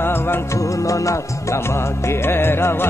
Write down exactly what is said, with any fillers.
Wang kuno nang lama di era